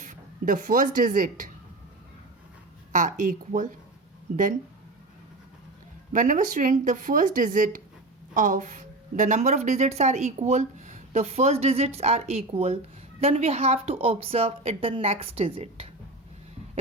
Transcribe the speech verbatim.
the first digit are equal, then whenever student the first digit of the number of digits are equal, the first digits are equal, then we have to observe at the next digit.